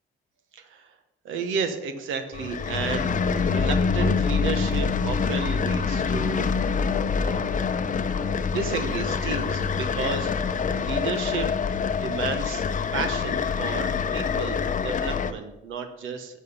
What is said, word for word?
Uh, yes, exactly. And reluctant leadership often leads to disengaged teams because leadership demands passion for people development, not just